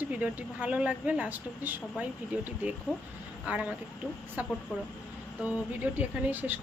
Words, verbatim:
ভিডিওটি ভালো লাগবে, লাস্ট অবধি সবাই ভিডিওটি দেখো আর আমাকে একটু সাপোর্ট করো। তো ভিডিওটি এখানেই শেষ